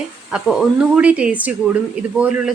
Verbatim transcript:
അപ്പോൾ ഒന്നുകൂടി ടേസ്റ്റ് കൂടും. ഇതുപോലുള്ള